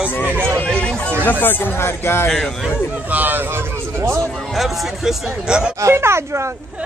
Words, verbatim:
The fucking hot guy. Haven't seen Kristen. He's not drunk.